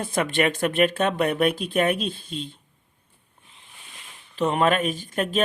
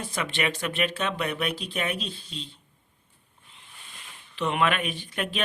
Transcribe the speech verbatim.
Subject subject का bye bye की क्या आएगी ही, तो हमारा इज लग गया।